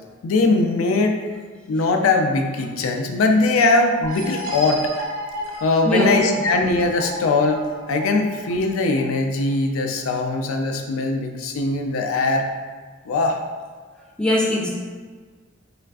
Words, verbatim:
They may not have big kitchens, but they have little art. Uh, when I Yes. stand near the stall, I can feel the energy, the sounds, and the smell mixing in the air. Wow. Yes, ex-